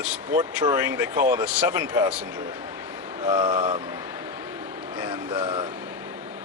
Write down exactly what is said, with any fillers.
Sport touring, they call it a seven passenger, um, and uh,